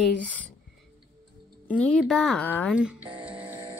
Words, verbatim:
is new barn.